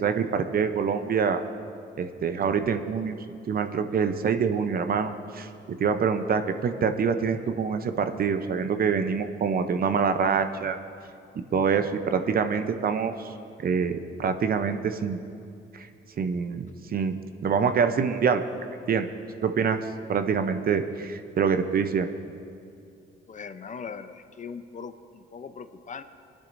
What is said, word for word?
Sabes que el partido de Colombia este, es ahorita en junio, si no estoy mal, creo que es el seis de junio, hermano. Y te iba a preguntar, ¿qué expectativas tienes tú con ese partido? Sabiendo que venimos como de una mala racha y todo eso, y prácticamente estamos eh, prácticamente sin, sin, sin, nos vamos a quedar sin mundial, ¿me entiendes? ¿Qué opinas prácticamente de lo que te estoy diciendo? Pues hermano, la verdad es que es un poco, un poco preocupante,